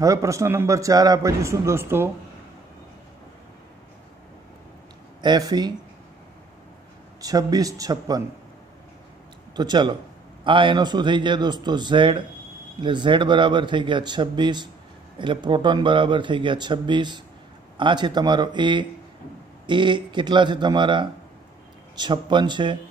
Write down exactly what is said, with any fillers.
હવે પ્રશ્ન નંબર ચાર આપણે જઈશું દોસ્તો એફઈ છવ્વીસ છપ્પન। તો ચાલો આ એનો શું થઈ જાય દોસ્તો ઝેડ, એટલે ઝેડ બરાબર થઈ ગયા છવ્વીસ, એટલે પ્રોટોન બરાબર થઈ ગયા છવ્વીસ। આ છે તમારો એ, એ કેટલા છે તમારા છપ્પન છે,